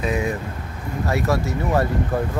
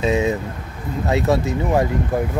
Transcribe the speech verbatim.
Eh, ahí continúa Lincoln Road.